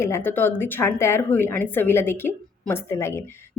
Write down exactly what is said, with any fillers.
केल्यानंतर तो अगदी छान तयार होईल आणि चवीला देखील मस्त लागेल.